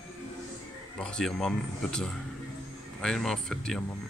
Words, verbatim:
Braucht Ihr Mann bitte einmal Fettdiamanten.